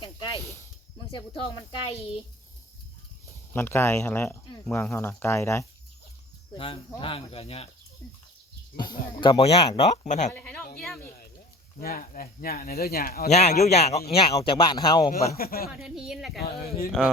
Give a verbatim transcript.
จังไก่เมืองเสบุทองมันไก่มันไก่ฮะแล้วเมืองเขาน่ะไก่ได้ทางทางกันเนี่ยกับบ่ยากดอกมันหักหญ้าเลยหญ้าในเรื่องหญ้าหญ้ายุ่ยหญ้าหญ้าออกจากบ้านเฮาบัดเฮาเทินหินแล้วก็เออ